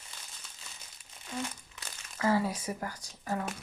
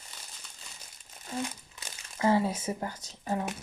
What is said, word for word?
Allez, c'est parti. Alors,